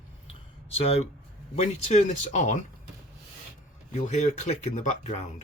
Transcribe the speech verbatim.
So when you turn this on, you'll hear a click in the background.